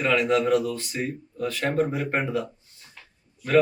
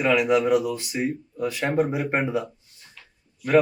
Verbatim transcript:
ਹਰਿਆਣੇ ਦਾ ਮੇਰਾ ਦੋਸਤ ਸੀ, ਸ਼ੈਂਬਰ ਮੇਰੇ ਪਿੰਡ ਦਾ।